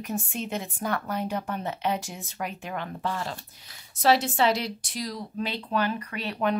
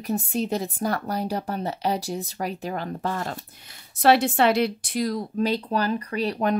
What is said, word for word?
You can see that it's not lined up on the edges right there on the bottom. So I decided to make one, create one